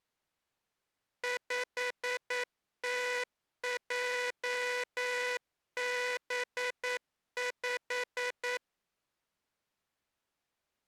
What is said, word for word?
(no speech)